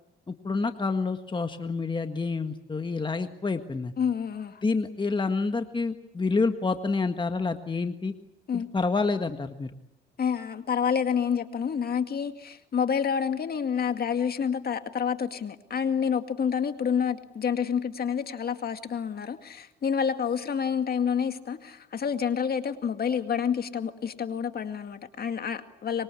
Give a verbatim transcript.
ఇప్పుడున్న కాలంలో social media, games ఇలా ఎక్కువైపోయిందండి. హ్మ్. హ్మ్. హ్మ్. దీన్ని ఈళ్ళందరికీ విలువలు పోతున్నాయంటారా? లేకపోతే ఏంటి? హ్మ్. ఇది పర్వాలేదంటారా మీరు? ఆ! పర్వాలేదని ఏం చెప్పను. నాకీ మొబైల్ రావడానికి నేను నా గ్రాడ్యుయేషన్ అంతా త తర్వాతొచ్చింది. అండ్ నేను ఒప్పుకుంటాను. ఇప్పుడున్న జనరేషన్ కిడ్స్ అనేది చాలా ఫాస్ట్‌గా ఉన్నారు. నేను వాళ్ళకి అవసరమైన టైంలోనే ఇస్తా. అసలు జనరల్‌గా అయితే మొబైల్ ఇవ్వడానికి ఇష్టం ఇష్టం కూడా పడననమాట. అండ్ ఆహ్, వాళ్ళ